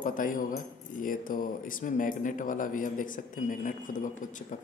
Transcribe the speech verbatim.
पता ही होगा। ये तो इसमें मैग्नेट वाला भी आप देख सकते हैं, मैग्नेट खुद ब खुद चिपक